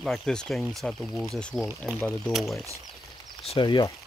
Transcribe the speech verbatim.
like this going inside the walls as well, and by the doorways. So yeah,